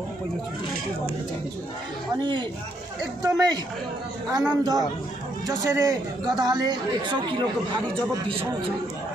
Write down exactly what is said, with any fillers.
भन्न चाहन्छु। अनि एकदमै आनन्द जसरी गधाले एक सौ किलोको भारी जब बिसाउँछ